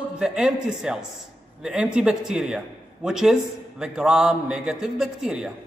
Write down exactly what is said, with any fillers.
the empty cells, the empty bacteria, which is the gram-negative bacteria.